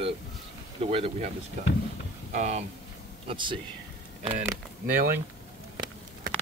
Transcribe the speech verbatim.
the, the way that we have this cut. Um, let's see. And nailing,